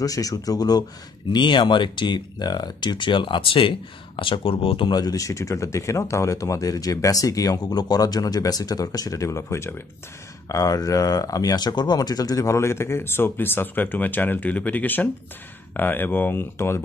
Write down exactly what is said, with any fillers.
সেই সূত্রগুলো নিয়ে আমার একটি টিউটোরিয়াল আছে। আশা করব তোমরা যদি সেই টিউটোরিয়ালটা দেখে নাও তাহলে তোমাদের যে বেসিক এই অঙ্কগুলো করার জন্য যে বেসিকটা দরকার সেটা ডেভেলপ হয়ে যাবে। আর আমি আশা করব আমার টিউটোরিয়াল যদি ভালো লেগে থাকে so please subscribe to my channel tulip education এবং তোমাদের